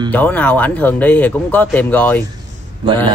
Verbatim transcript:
Chỗ nào ảnh thường đi thì cũng có tìm rồi. Vậy là